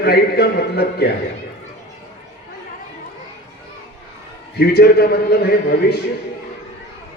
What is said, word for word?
Right का मतलब क्या है? फ्यूचर का मतलब है भविष्य,